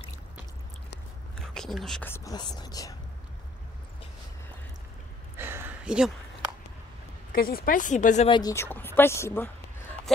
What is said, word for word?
Руки немножко сполоснуть. Идем. Скажи спасибо за водичку. Спасибо.